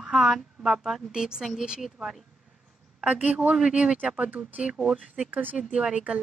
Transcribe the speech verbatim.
ਮਹਾਨ ਬਾਬਾ ਦੀਪ ਸਿੰਘ ਜੀ ਸ਼ਹੀਦ ਬਾਰੇ। ਅੱਗੇ ਹੋਰ ਵੀਡੀਓ ਵਿੱਚ ਆਪਾਂ ਦੂਜੇ ਹੋਰ ਸਿੱਖ ਸ਼ਹੀਦੀ ਬਾਰੇ ਗੱਲ